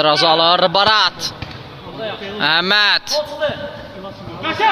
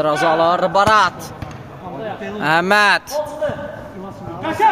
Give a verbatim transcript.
Razalır Barat Əhməd